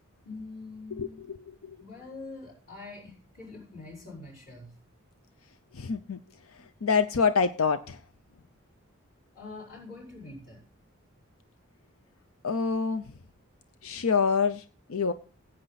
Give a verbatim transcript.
Mm, well, I they look nice on my shelf. That's what I thought. Uh, I'm going to read them. Oh, sure. You